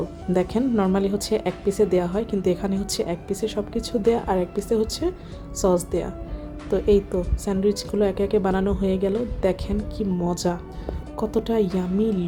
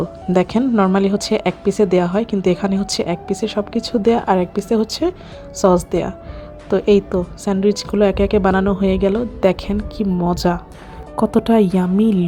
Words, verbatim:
দেখেন নর্মালি হচ্ছে এক পিসে দেয়া হয়, কিন্তু এখানে হচ্ছে এক পিসে সব কিছু দেয়া আর এক পিসে হচ্ছে সস দেয়া। তো এই তো স্যান্ডউইচগুলো একে একে বানানো হয়ে গেল। দেখেন কি মজা, কতটা ইয়ামি